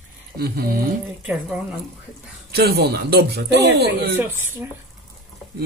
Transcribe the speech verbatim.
Mhm. Czerwona mu chyba. Czerwona, dobrze. To, to jaka jest ostra?